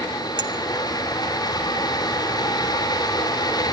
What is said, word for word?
(no speech)